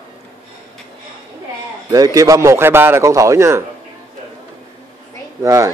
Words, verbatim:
Để kia ba một hai ba là con thổi nha. Rồi.